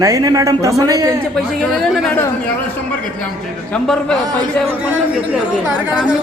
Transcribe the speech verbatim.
नाही नाही मॅडम, तसं नाही. त्यांचे पैसे गेलेले ना मॅडम, शंभर घेतले आमचे, शंभर रुपये पैसे घेतले होते.